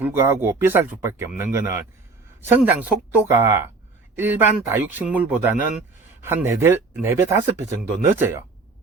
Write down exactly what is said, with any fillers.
불구하고 빗살죽밖에 없는 거는 성장 속도가 일반 다육식물보다는 한 네 배, 다섯 배 정도 늦어요.